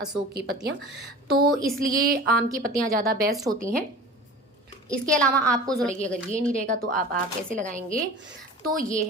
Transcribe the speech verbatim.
अशोक की पत्तियाँ, तो इसलिए आम की पत्तियाँ ज़्यादा बेस्ट होती हैं। इसके अलावा आपको जो लगेगी, अगर ये नहीं रहेगा तो आप आग कैसे लगाएंगे, तो ये